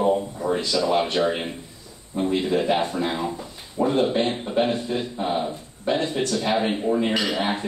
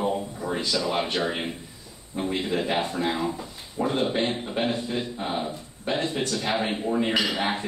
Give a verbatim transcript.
I've already said a lot of jargon. I'm going to leave it at that for now. One of the, ben the benefit, uh, benefits of having ordinary or active